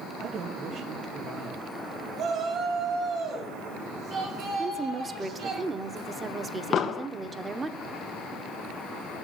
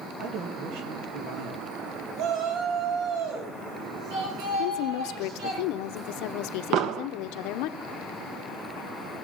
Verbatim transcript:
I don't wish you to provide. Hence, in most groups, the females of the several species resemble each other much.